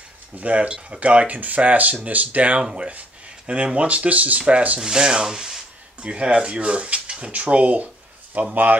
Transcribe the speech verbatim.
that a guy can fasten this down with. And then once this is fastened down, you have your control uh, module